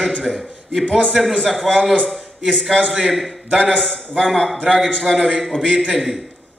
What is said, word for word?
žrtve. I posebnu zahvalnost iskazujem danas vama, dragi članovi obitelji.